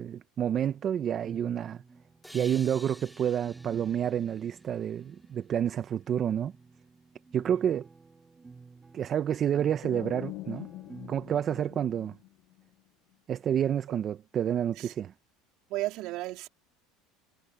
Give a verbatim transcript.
momento ya hay una, ya hay un logro que pueda palomear en la lista de, de planes a futuro, ¿no? Yo creo que, que es algo que sí deberías celebrar, ¿no? ¿Cómo que vas a hacer cuando, este viernes, cuando te den la noticia? Voy a celebrar el